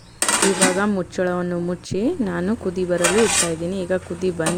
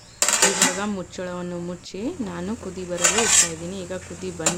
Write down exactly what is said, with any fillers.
ಇವಾಗ ಮುಚ್ಚಳವನ್ನು ಮುಚ್ಚಿ ನಾನು ಕುದಿ ಬರಲು ಇಡ್ತಾ ಇದ್ದೀನಿ. ಈಗ ಕುದಿ ಬಂದು